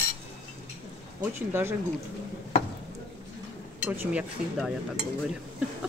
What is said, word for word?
Очень даже good. Впрочем, як всегда, я так говорю.